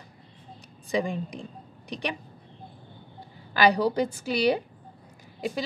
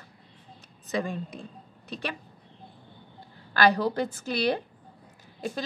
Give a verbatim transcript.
Seventeen, ठीक है। I hope it's clear.